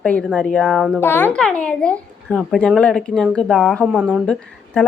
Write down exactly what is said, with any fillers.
അപ്പം ഇരുന്നറിയാമെന്ന് പറഞ്ഞു. അപ്പം ഞങ്ങൾ ഇടയ്ക്ക് ഞങ്ങൾക്ക് ദാഹം വന്നുകൊണ്ട് തല